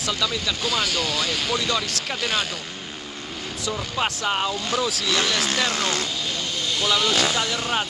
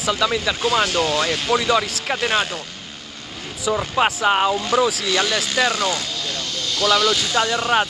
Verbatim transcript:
Saldamente al comando e Polidori scatenato, sorpassa Ombrosi all'esterno con la velocità del razzo.